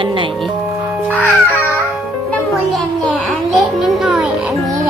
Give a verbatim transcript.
อันไหนน้ำมูเรียนเนี่ยอันเล็กนิดหน่อยอันนี้